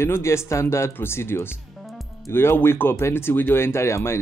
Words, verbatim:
They don't get standard procedures. You go just wake up, anything wey just enter their mind,